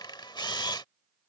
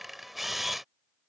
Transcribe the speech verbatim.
(no speech)